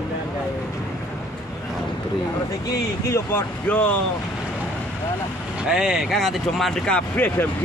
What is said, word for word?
Antri. Terus iki iki yo padha. Eh, kan nganti cuma di kabeh jam